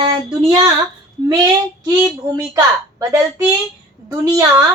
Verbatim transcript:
दुनिया में की भूमिका, बदलती दुनिया